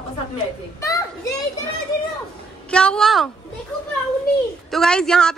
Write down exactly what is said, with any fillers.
साथ में आए थे। क्या हुआ? देखो ब्राउनी। तो गाइस यहाँ